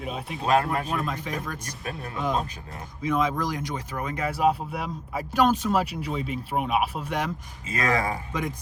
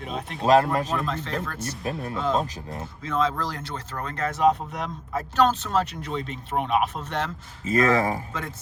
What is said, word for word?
You know, I think one, one of my favorites. Been, you've been in a uh, bunch of them. You know, I really enjoy throwing guys off of them. I don't so much enjoy being thrown off of them. Yeah. Uh, but it's